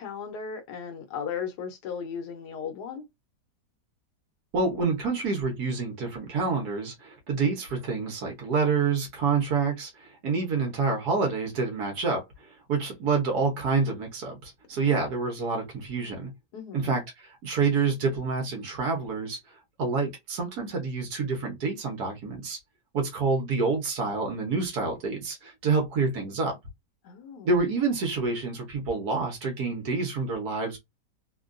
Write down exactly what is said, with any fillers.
calendar and others were still using the old one? Well, when countries were using different calendars, the dates for things like letters, contracts, and even entire holidays didn't match up, which led to all kinds of mix ups. So, yeah, there was a lot of confusion. In Hmm. fact, traders, diplomats, and travelers alike sometimes had to use two different dates on documents, what's called the old style and the new style dates, to help clear things up. There Oh. were even situations where people lost or gained days from their lives